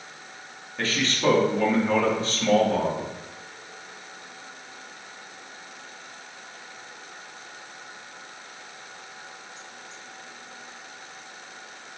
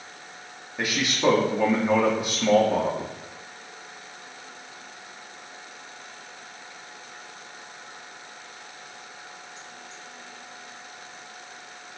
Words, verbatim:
As she spoke, the woman held up a small bottle.